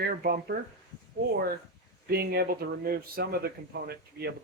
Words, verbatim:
rear bumper, or being able to remove some of the component to be able